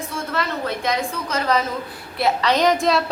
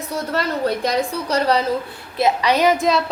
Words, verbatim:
શોધવાનું હોય ત્યારે શું કરવાનું કે અહીંયા જે આપણે